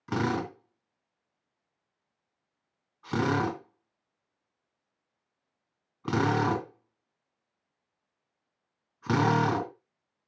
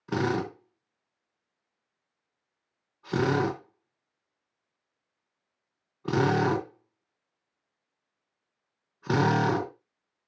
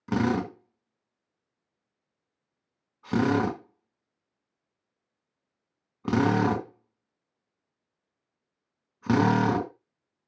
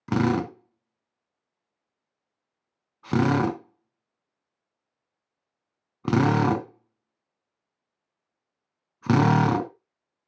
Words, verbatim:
(no speech)